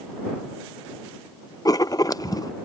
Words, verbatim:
(no speech)